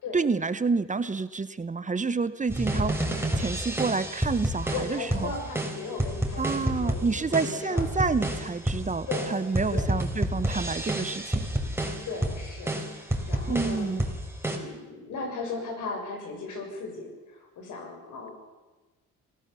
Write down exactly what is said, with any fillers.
对你来说，你当时是知情的吗？还是说最近他前妻过来看小孩的时候啊，你是在现在你才知道他没有向对方坦白这个事情？对，是。然后，嗯，那他说他怕他前妻受刺激，我想啊，